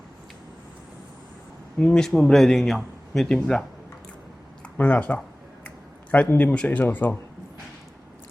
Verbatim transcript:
Yung mismo breading niya, may timpla. Malasa. Kahit hindi mo siya isawsaw.